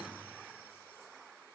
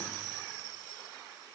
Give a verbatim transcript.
(no speech)